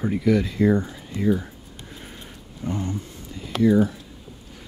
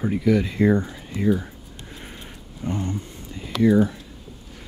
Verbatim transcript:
pretty good here, here, um, here,